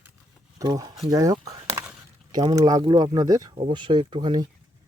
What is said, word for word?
তো যাই হোক, কেমন লাগলো আপনাদের অবশ্যই একটুখানি